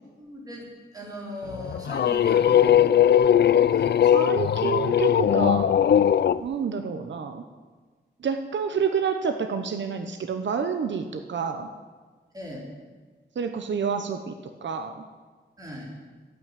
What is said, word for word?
で、あの、さんにんで最近は、なんだろうな。若干古くなっちゃったかもしれないんですけど、バウンディとか、ええ。それこそ夜遊びとか、はい。